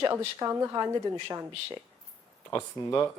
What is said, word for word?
alışkanlığı haline dönüşen bir şey. Aslında